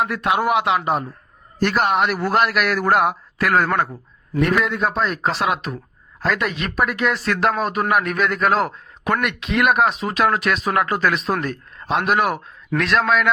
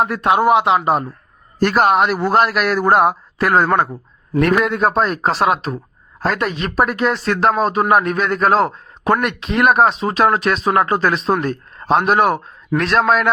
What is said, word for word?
తరువాత అంటారు. ఇక అది ఉగాదికి అయ్యేది కూడా తెలియదు మనకు. నివేదికపై కసరత్తు. అయితే ఇప్పటికే సిద్ధమవుతున్న నివేదికలో కొన్ని కీలక సూచనలు చేస్తున్నట్లు తెలుస్తుంది. అందులో నిజమైన